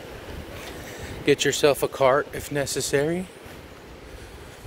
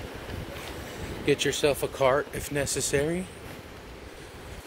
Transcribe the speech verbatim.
Get yourself a cart if necessary.